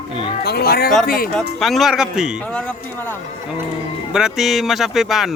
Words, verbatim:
Iya. Pang luar Kopi. Pang luar Kopi. Pang luar Kopi malam. Oh, berarti Mas Apip an